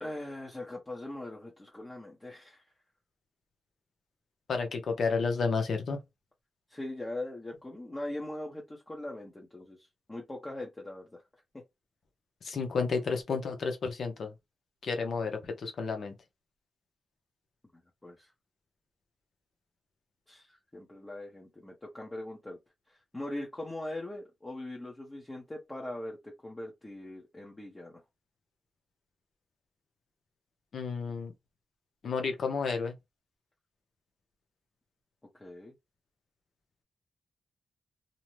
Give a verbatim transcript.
Eh, ser capaz de mover objetos con la mente. para que copiara a los demás, ¿cierto? Sí, ya, ya con- nadie mueve objetos con la mente, entonces, muy poca gente, la verdad. cincuenta y tres punto tres por ciento quiere mover objetos con la mente. Bueno, pues, siempre es la de gente. Me tocan preguntarte, ¿morir como héroe o vivir lo suficiente para verte convertir en villano? Mm, morir como héroe. Ok,